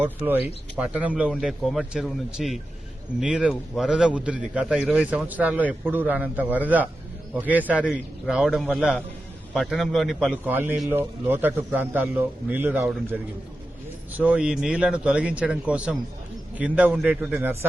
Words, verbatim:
Overflow అయి పట్టణంలో ఉండే కోమటి చెరువు నుంచి నీరు వరద ఉధృతి గత ఇరవై సంవత్సరాల్లో ఎప్పుడూ రానంత వరద ఒకేసారి రావడం వల్ల పట్టణంలోని పలు కాలనీల్లో లోతట్టు ప్రాంతాల్లో నీళ్లు రావడం జరిగింది. సో ఈ నీళ్లను తొలగించడం కోసం కింద ఉండేటువంటి నర్సా